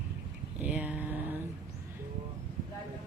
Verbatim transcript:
Ayan.